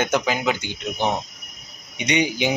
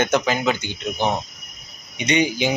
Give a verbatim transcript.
பயன்படுத்திக்கிட்டு இருக்கோம். இது எங்